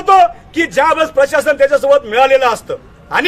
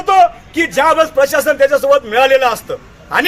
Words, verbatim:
की ज्यावेळेस प्रशासन त्याच्यासोबत मिळालेलं असतं आणि